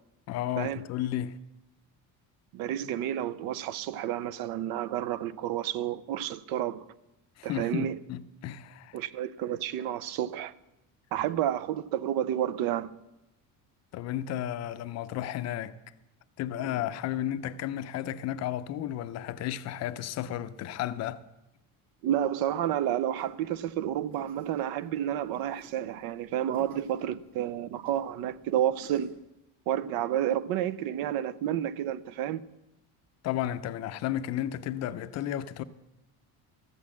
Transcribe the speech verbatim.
اه، فاهم؟ بتقول لي. باريس جميلة، واصحى الصبح بقى مثلا اجرب الكرواسون قرص الطرب، انت فاهمني؟ وشوية كابتشينو على الصبح. احب اخد التجربة دي برضو يعني. طب انت لما تروح هناك تبقى حابب ان انت تكمل حياتك هناك على طول، ولا هتعيش في حياة السفر والترحال بقى؟ لا بصراحة أنا ل- لو حبيت أسافر أوروبا عامة أنا أحب إن أنا أبقى رايح سائح، يعني فاهم، أقضي فترة آه، نقاهة هناك كده وأفصل وأرجع بقى ربنا يكرم، يعني أنا أتمنى كده، أنت فاهم. طبعا انت من احلامك ان انت تبدأ بايطاليا وتتوجه